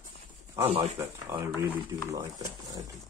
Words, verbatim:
I like that. I really do like that. I do.